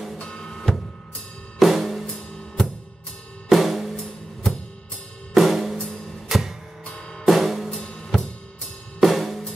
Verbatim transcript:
(no speech)